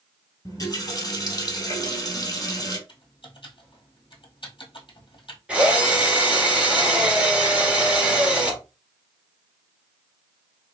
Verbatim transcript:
(no speech)